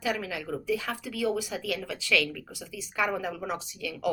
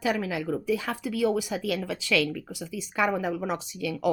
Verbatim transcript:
terminal group. They have to be always at the end of a chain because of this carbon double bond oxygen